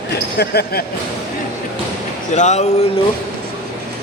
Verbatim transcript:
Sira ulo.